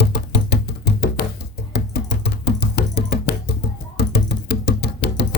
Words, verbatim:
(no speech)